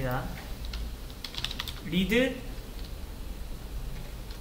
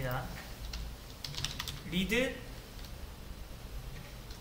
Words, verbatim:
리드